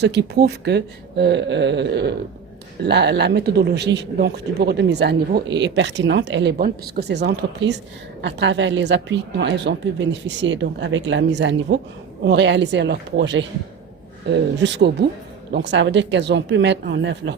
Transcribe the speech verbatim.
Ce qui prouve que euh, euh, la, la méthodologie donc, du bureau de mise à niveau est, est pertinente, elle est bonne, puisque ces entreprises, à travers les appuis dont elles ont pu bénéficier donc, avec la mise à niveau, ont réalisé leur projet euh, jusqu'au bout. Donc ça veut dire qu'elles ont pu mettre en œuvre leur